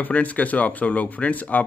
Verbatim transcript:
Friends कैसे हो आप सब लोग। फ्रेंड्स आप